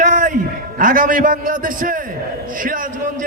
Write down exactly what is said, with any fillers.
আগামী বাংলাদেশে সিরাজগঞ্জে